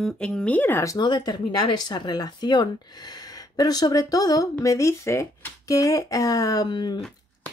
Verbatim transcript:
en miras, ¿no? De terminar esa relación. Pero sobre todo me dice que um,